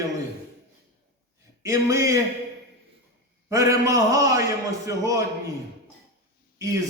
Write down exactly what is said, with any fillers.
І ми перемагаємо сьогодні із